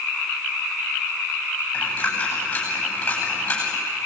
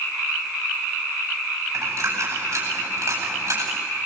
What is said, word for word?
(no speech)